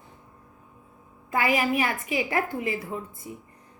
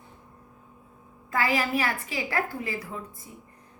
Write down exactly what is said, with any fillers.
তাই আমি আজকে এটা তুলে ধরছি।